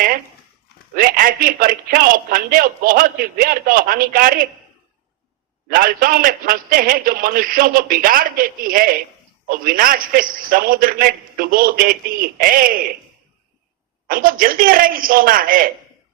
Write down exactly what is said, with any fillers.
हैं वे ऐसी परीक्षा और फंदे और बहुत सी व्यर्थ और हानिकारक लालसाओं में फंसते हैं जो मनुष्यों को बिगाड़ देती है और विनाश के समुद्र में डुबो देती है। हमको जल्दी रही सोना है,